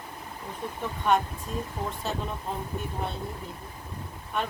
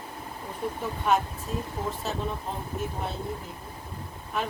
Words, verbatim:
ওষুধ তো খাচ্ছি, কোর্স এখনো কমপ্লিট হয়নি, দেখি। আর